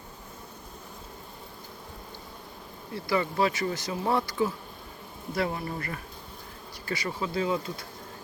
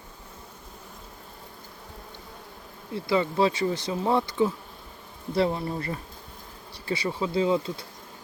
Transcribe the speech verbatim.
І так, бачу ось матку. Де вона вже? Тільки що ходила тут,